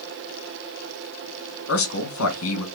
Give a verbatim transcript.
Erskine thought he would